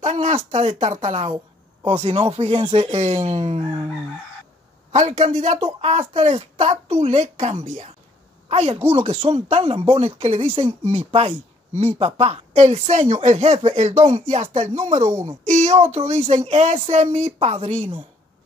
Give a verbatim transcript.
tan hasta de tartalao. O si no, fíjense en... Al candidato hasta el estatus le cambia. Hay algunos que son tan lambones que le dicen mi pai, mi papá, el seño, el jefe, el don y hasta el número uno. Y otros dicen ese es mi padrino.